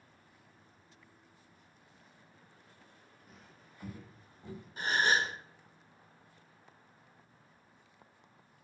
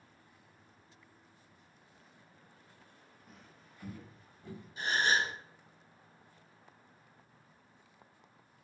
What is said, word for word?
(no speech)